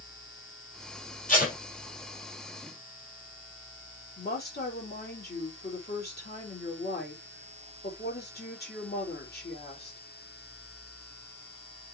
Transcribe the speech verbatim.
Must I remind you for the first time in your life of what is due to your mother? She asked.